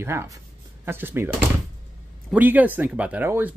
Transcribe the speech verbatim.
you have. That's just me, though. What do you guys think about that? I always